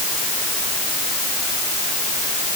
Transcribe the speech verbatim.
(no speech)